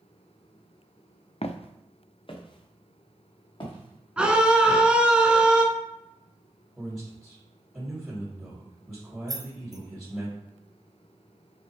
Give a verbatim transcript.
For instance, a Newfoundland dog was quietly eating his man.